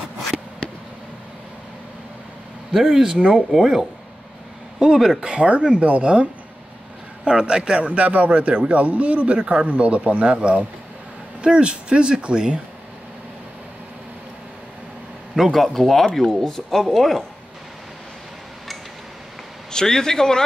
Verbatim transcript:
There is no oil. A little bit of carbon buildup. I don't like that, that valve right there. We got a little bit of carbon buildup on that valve. There's physically no globules of oil. So you think of what I